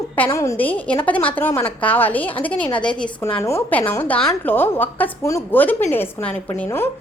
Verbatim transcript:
పెనం ఉంది, ఇనపది మాత్రమే మనకు కావాలి, అందుకే నేను అదే తీసుకున్నాను పెనం. దాంట్లో ఒక్క స్పూను గోధుమ పిండి వేసుకున్నాను ఇప్పుడు నేను.